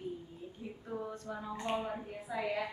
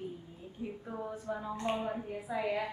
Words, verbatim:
Gitu, subhanallah, luar biasa ya.